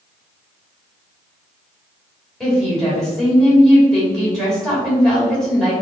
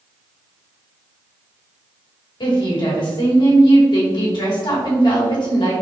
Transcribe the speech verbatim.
If you'd ever seen him, you'd think he'd dressed up in velvet and laid